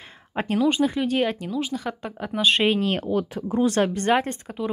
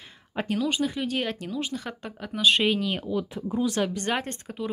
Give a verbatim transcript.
От ненужных людей, от ненужных от- отношений, от груза обязательств, которые